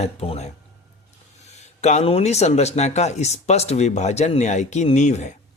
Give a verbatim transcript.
महत्वपूर्ण है। कानूनी संरचना का स्पष्ट विभाजन न्याय की नींव है।